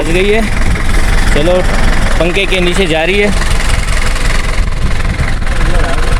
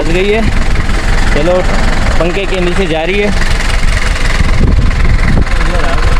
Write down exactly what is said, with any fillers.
बच गई है। चलो पंखे के नीचे जा रही है।